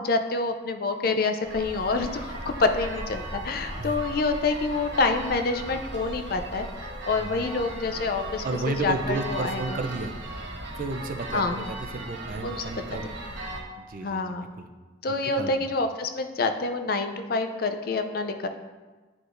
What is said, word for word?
जाते हो अपने वर्क एरिया से कहीं और तो आपको पता ही नहीं चलता है। तो ये होता है कि वो टाइम मैनेजमेंट हो नहीं पाता है और वही लोग जैसे ऑफिस और में से वहीं पे कोई जाकर दोस्त जो अगर फ़ोन आएँगे। कर दिया, फिर उनसे बात हाँ, करने का तो फिर वो टाइम उनसे पता मतलब नहीं। जी, जी, जी, हाँ, बिल्कुल। तो ये आपकी होता बात है कि जो ऑफिस में जाते हैं वो नाइन टू फ़ाइव करके अपना निकल